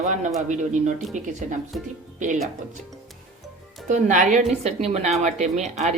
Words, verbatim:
નવા નવા વિડીયોની નોટિફિકેશન આપ સુધી પહેલાં પહોંચે. તો નારિયેળની ચટણી બનાવવા માટે મેં આ